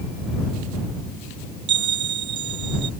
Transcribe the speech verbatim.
(no speech)